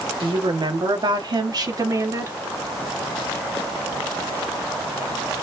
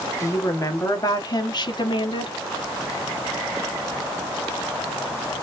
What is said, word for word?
Do you remember about him? She demanded.